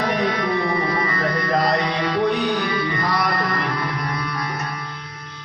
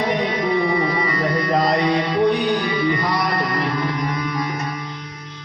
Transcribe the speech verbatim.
रह जाए कोई बिहार नहीं।